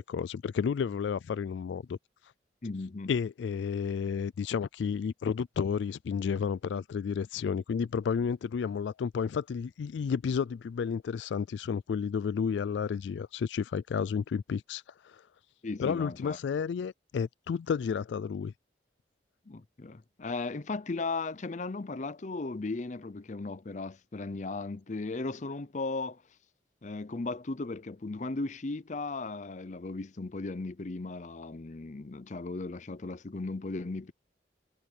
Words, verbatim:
cose, perché lui le voleva fare in un modo Mhm. e eh, diciamo che i produttori spingevano per altre direzioni, quindi probabilmente lui ha mollato un po'. Infatti gli, gli episodi più belli e interessanti sono quelli dove lui è alla regia, se ci fai caso in Twin Peaks. Sì, sì, Però no, l'ultima certo. serie è tutta girata da lui. Ok. Eh, infatti la- cioè, me ne hanno parlato bene, proprio che è un'opera straniante. Ero solo un po' eh, combattuto perché appunto quando è uscita eh, l'avevo visto un po' di anni prima, la- mh, cioè avevo lasciato la seconda un po' di anni